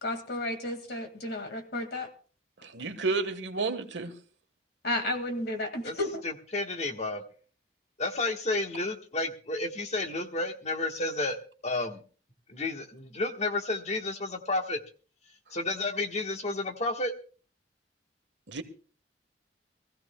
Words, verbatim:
gospel writers do, do not record that? You could if you wanted to. Uh, I wouldn't do that. That's stupidity, Bob. That's like saying Luke, like if you say Luke, right, never says that um, Jesus. Luke never says Jesus was a prophet. So does that mean Jesus wasn't a prophet? G-